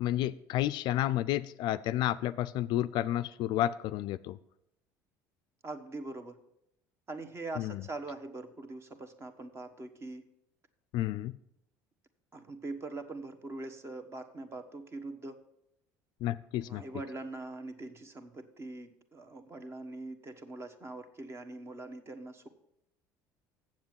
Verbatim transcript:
म्हणजे काही क्षणामध्येच अ, त्यांना आपल्यापासून दूर करणं सुरुवात करून देतो. अगदी बरोबर. आणि हे असंच हं, चालू आहे भरपूर दिवसापासून आपण पाहतोय, की हं. आपण पेपरला पण भरपूर वेळेस अ, बातम्या पाहतो, की वृद्ध नक्कीच, नक्कीच. आई-वडिलांना आणि त्यांची संपत्ती अ, वडिलांनी त्याच्या मुलाच्या नावावर केली आणि मुलांनी त्यांना सु